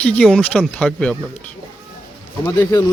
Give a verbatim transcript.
কি কি অনুষ্ঠান থাকবে আপনাদের? আমাদের